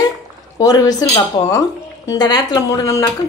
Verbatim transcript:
ஒரு விசில் வைப்போம். இந்த நேரத்தில் மூடணும்னாக்க